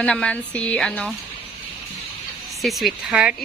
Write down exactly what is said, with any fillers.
naman si ano si Sweetheart.